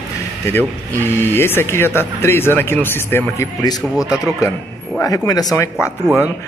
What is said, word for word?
entendeu? E esse aqui já tá três anos aqui no sistema aqui, por isso que eu vou estar trocando. A recomendação é quatro anos,